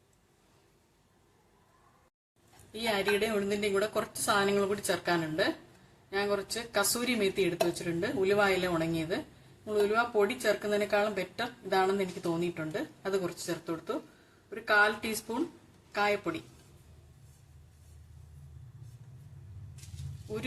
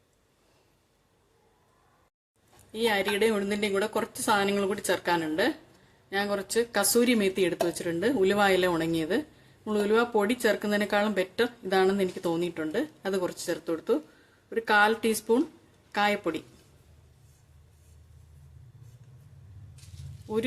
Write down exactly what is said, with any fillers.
ഈ അരിയുടെയും ഉഴുന്നിന്റെയും കൂടെ കുറച്ച് സാധനങ്ങൾ കൂടി ചേർക്കാനുണ്ട്. ഞാൻ കുറച്ച് കസൂരി മേത്തി എടുത്തു വെച്ചിട്ടുണ്ട്, ഉലുവായില ഉണങ്ങിയത്. നമ്മൾ ഉലുവ പൊടി ചേർക്കുന്നതിനേക്കാളും ബെറ്റർ ഇതാണെന്ന് എനിക്ക് തോന്നിയിട്ടുണ്ട്. അത് കുറച്ച് ചേർത്ത് കൊടുത്തു. ഒരു കാൽ ടീസ്പൂൺ കായപ്പൊടി,